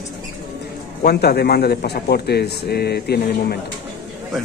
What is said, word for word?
¿Cuánta demanda de pasaportes eh, tiene de momento?